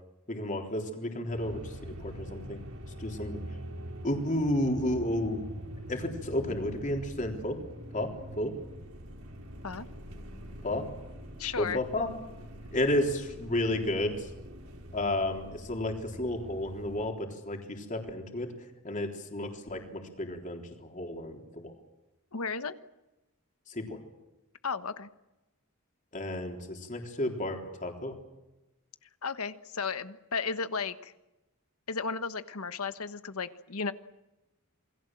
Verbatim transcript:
We can walk. Let's. We can head over to Seaport or something. Let's do something. Ooh, ooh, ooh, ooh. If it's open, would you be interested in full? Paw? Full? Paw? Paw? Sure. Paw, paw, paw? It is really good. Um, it's like this little hole in the wall, but it's like you step into it, and it looks like much bigger than just a hole in the wall. Where is it? Seaport. Oh, okay. And it's next to a bar taco. Okay, so, it, but is it like, is it one of those like commercialized places? Because like, you know,